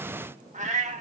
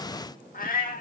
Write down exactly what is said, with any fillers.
(no speech)